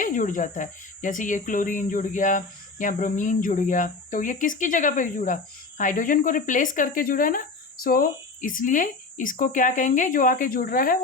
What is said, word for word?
जुड़ जाता है। जैसे ये क्लोरीन जुड़ गया या ब्रोमीन जुड़ गया, तो ये किसकी जगह पे जुड़ा? हाइड्रोजन को रिप्लेस करके जुड़ा ना। सो इसलिए इसको क्या कहेंगे, जो आके जुड़ रहा है